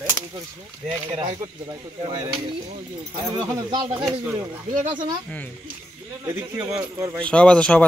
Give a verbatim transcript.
এই করিস না দেখ কে বাইর করতে বাইর করতে আমি ওখানে জাল ঢাকা দিল ব্লেড আছে না হুম এদিক থেকে কর ভাই সব আছে সব